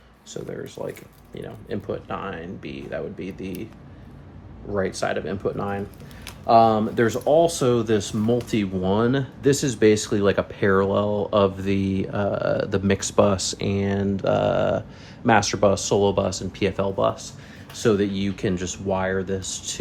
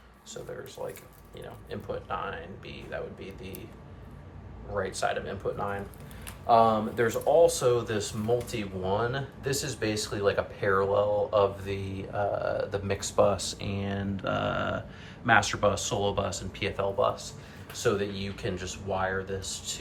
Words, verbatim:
So there's like, you know, input nine B, that would be the right side of input nine. Um, there's also this multi one. This is basically like a parallel of the uh, the mix bus and uh, master bus, solo bus, and P F L bus, so that you can just wire this to